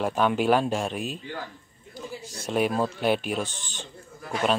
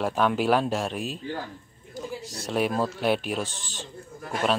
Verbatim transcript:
Tampilan dari selimut Lady Rose ukuran